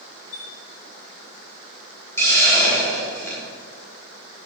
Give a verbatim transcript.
(no speech)